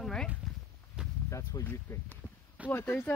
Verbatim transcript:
Right? That's what you think. What, there's a